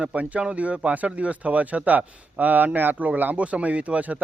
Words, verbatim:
પંચાણું દિવસ પાસઠ દિવસ થવા છતાં અને આટલો લાંબો સમય વીતવા છતાં